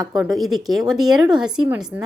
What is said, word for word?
ಹಾಕ್ಕೊಂಡು ಇದಕ್ಕೆ ಒಂದು ಎರಡು ಹಸಿ ಮೆಣಸನ್ನ